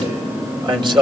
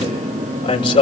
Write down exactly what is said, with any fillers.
eins